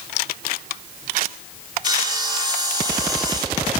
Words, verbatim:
(no speech)